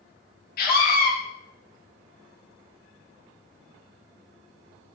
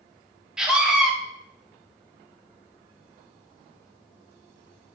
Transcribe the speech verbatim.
(no speech)